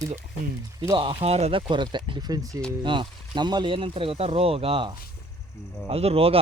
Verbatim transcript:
ಇದು ಇದು ಆಹಾರದ ಕೊರತೆ ಡಿಫೆನ್ಸಿ. ಹಾಂ, ನಮ್ಮಲ್ಲಿ ಏನಂತಾರೆ ಗೊತ್ತಾ, ರೋಗ. ಅದು ರೋಗ